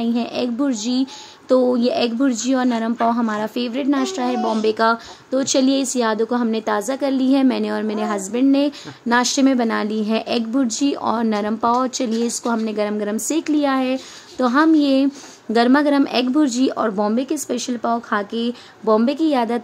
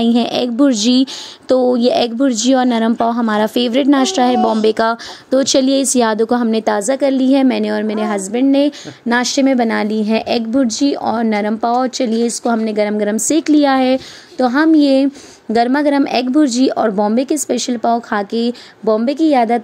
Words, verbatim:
है एग भुर्जी। तो ये एग भुर्जी और नरम पाव हमारा फेवरेट नाश्ता है बॉम्बे का। तो चलिए इस यादों को हमने ताज़ा कर ली है, मैंने और मेरे हस्बैंड ने नाश्ते में बना ली है एग भुर्जी और नरम पाव। चलिए इसको हमने गरम गरम सेक लिया है। तो हम ये गर्मा गर्म एग भुर्जी और बॉम्बे के स्पेशल पाव खा के बॉम्बे की याद